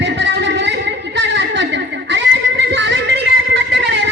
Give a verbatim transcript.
paper आवडत